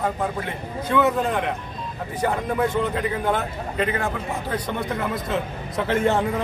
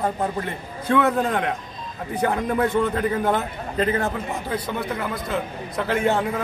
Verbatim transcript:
पार पडले शिवगर्जना झाल्या अतिशय आनंदमय सोहळा त्या ठिकाणी झाला। त्या ठिकाणी आपण पाहतोय समस्त ग्रामस्थ सकाळी या आनंद